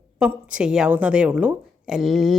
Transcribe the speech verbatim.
ഇപ്പം ചെയ്യാവുന്നതേ ഉള്ളൂ. എല്ലാ